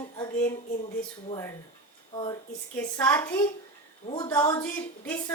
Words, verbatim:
again in this world. और इसके साथ ही वो दाओजी